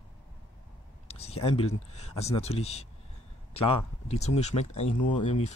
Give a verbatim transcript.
sich einbilden. Also natürlich, klar, die Zunge schmeckt eigentlich nur irgendwie